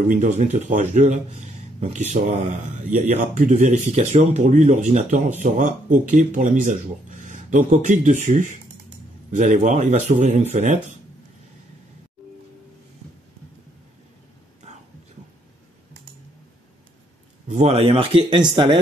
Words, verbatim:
Windows vingt-trois H deux là, donc il sera, il n'y aura plus de vérification. Pour lui, l'ordinateur sera OK pour la mise à jour. Donc on clique dessus, vous allez voir, il va s'ouvrir une fenêtre. Voilà, il y a marqué installer.